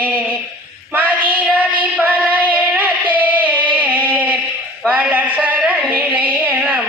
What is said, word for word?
மதிர